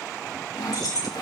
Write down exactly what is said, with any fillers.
(no speech)